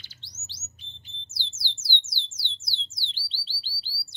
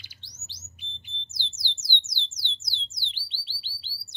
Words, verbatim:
(no speech)